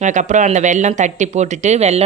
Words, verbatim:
அதுக்கப்புறம் அந்த வெல்லம் தட்டி போட்டுட்டு வெல்லம்